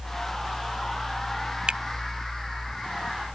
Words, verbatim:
(no speech)